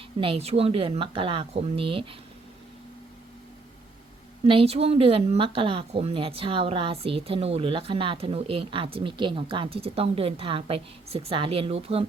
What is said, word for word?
ในช่วงเดือนมกราคมนี้ในช่วงเดือนมกราคมเนี่ยชาวราศีธนูหรือลัคนาธนูเองอาจจะมีเกณฑ์ของการที่จะต้องเดินทางไปศึกษาเรียนรู้เพิ่ม